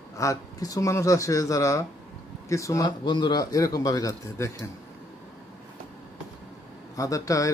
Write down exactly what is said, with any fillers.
আর কিছু মানুষ আছে যারা কিছু বন্ধুরা এরকম ভাবে গাঁথে, দেখেন আদারটা